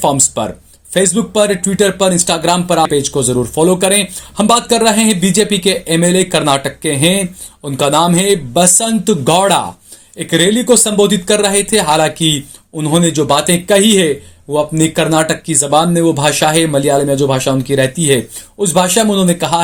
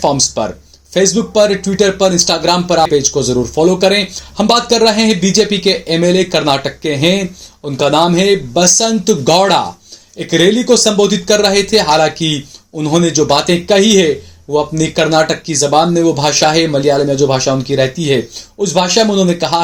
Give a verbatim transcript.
Platforms पर, Facebook पर, Twitter पर, इंस्टाग्राम पर आप पेज को जरूर फॉलो करें। हम बात कर रहे हैं बीजेपी के एमएलए, कर्नाटक के हैं, उनका नाम है बसंत गौड़ा। एक रैली को संबोधित कर रहे थे। हालांकि उन्होंने जो बातें कही है वो अपनी कर्नाटक की जबान में, वो भाषा है मलयालम में, जो भाषा उनकी रहती है उस भाषा में उन्होंने कहा